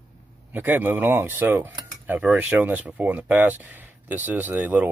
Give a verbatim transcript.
Okay, moving along. So, I've already shown this before in the past. This is a little